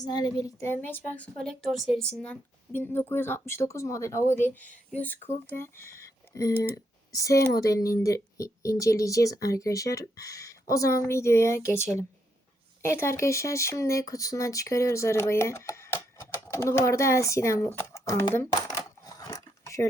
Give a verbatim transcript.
Sizlerle birlikte Matchbox Collector serisinden bin dokuz yüz altmış dokuz model Audi yüz Coupe e, S modelini indir, inceleyeceğiz arkadaşlar. O zaman videoya geçelim. Evet arkadaşlar, şimdi kutusundan çıkarıyoruz arabayı. Bunu bu arada L C'den aldım. Şöyle